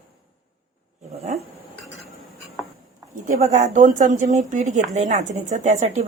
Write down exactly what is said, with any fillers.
हे बघा इथे बघा दोन चमचे मी पीठ घेतलंय नाचणीचं, त्यासाठी